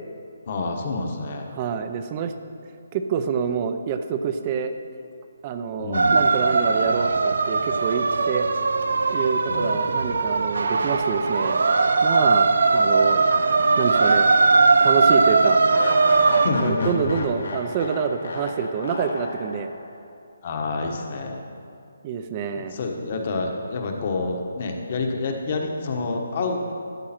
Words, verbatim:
ああ、そうなんですね。はい。で、その人、結構そのもう約束して、あの、うん、何時から何時までやろうとかって結構言っていう方が何かあのできましてですね、まあ、あの、なんでしょうね、楽しいというか、どんどんどんどんあのそういう方々と話してると仲良くなっていくんで。ああ、いいですね。いいですね。そう、やっぱ、やっぱこう、ね、やり、や、やり、その、会う、